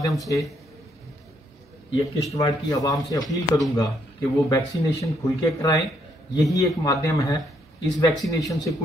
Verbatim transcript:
माध्यम से ये किश्तवाड़ की आवाम से अपील करूंगा कि वो वैक्सीनेशन खुल के कराएं। यही एक माध्यम है। इस वैक्सीनेशन से